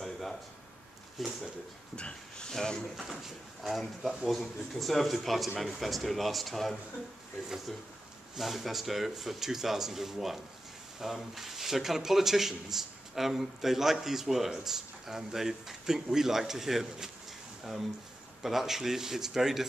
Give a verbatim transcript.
say that, he said it. Um, and that wasn't the Conservative Party manifesto last time, it was the manifesto for two thousand one. Um, so kind of politicians, um, they like these words and they think we like to hear them. Um, but actually it's very difficult.